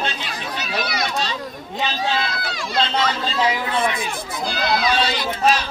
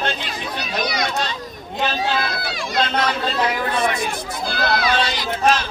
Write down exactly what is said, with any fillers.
शिक्षक घडवू नका, मुलांचा मुलांना मुलांच्या आईवडिलांना वाटेल म्हणून आम्हाला ही कथा